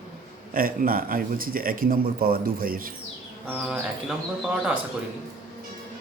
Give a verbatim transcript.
না, আমি বলছি যে একই নম্বর পাওয়া দু ভাইয়ের। একই নম্বর পাওয়াটা আশা করিনি।